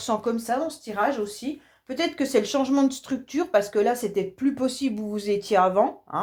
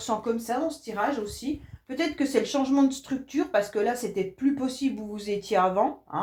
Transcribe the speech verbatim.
sens comme ça dans ce tirage aussi. Peut-être que c'est le changement de structure, parce que là, c'était plus possible où vous étiez avant. Hein.